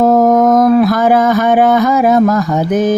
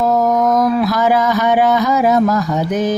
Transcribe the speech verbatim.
ओम हर हर हर Mahadev.